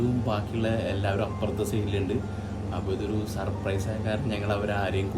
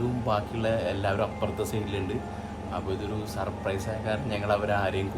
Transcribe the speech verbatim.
ബാക്കിയുള്ള എല്ലാവരും അപ്പുറത്തെ സൈഡിലുണ്ട്. അപ്പോൾ ഇതൊരു സർപ്രൈസ് ആയ കാരണം ഞങ്ങൾ അവരാരെയും